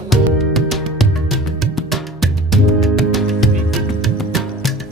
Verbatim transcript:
(no speech)